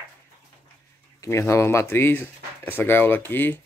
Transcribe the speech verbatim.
Aqui minha nova matriz. Essa gaiola aqui